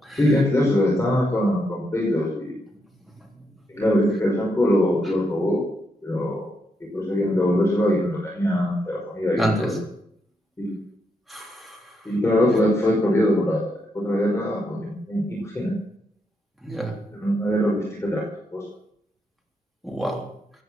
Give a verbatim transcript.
Sí, es eso, estaban con, con pleitos y, y claro, dice que el Franco lo, lo robó, pero que por eso querían devolvérselo y lo tenía de la familia. Antes. Sí. Y claro, fue, fue expropiado por la otra guerra, pues, imagínate. Ya. Yeah. Una guerra logística de las cosas. Wow.